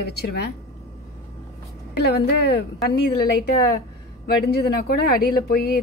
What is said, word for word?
வச்சிருவேன். இதில் வந்து தண்ணி இதில் லைட்டாக வடிஞ்சதுன்னா கூட அடியில் போய்